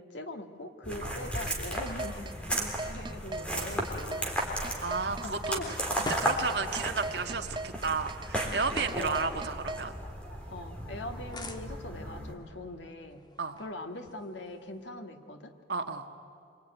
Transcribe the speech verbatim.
찍어 놓고 그때가 아 그것도 근데 그렇게 하면 기준 잡기가 쉬워서 좋겠다. 에어비앤비로 알아보자 그러면. 어 에어비앤비 숙소 내가 좀 좋은데 어. 별로 안 비싼데 괜찮은 데 있거든? 어어 어.